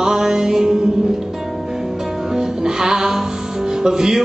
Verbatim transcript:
And half of you